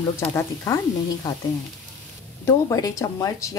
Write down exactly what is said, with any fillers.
हम लोग ज़्यादा तीखा नहीं खाते हैं। दो बड़े चम्मच